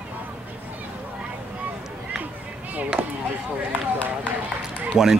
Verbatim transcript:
One in